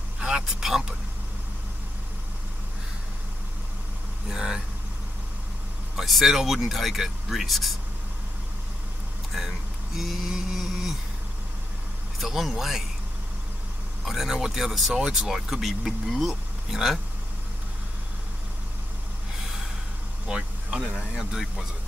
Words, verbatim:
Heart's pumping. You know, I said I wouldn't take it, risks. And eh, it's a long way. I don't know what the other side's like. Could be, you know? Like, I don't know, how deep was it?